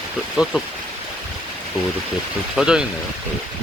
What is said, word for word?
저, 저쪽 또 이렇게 불 켜져 있네요. 또.